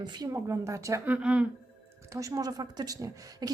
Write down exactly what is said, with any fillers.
film oglądacie. Mm-mm. Ktoś może faktycznie... Jakiś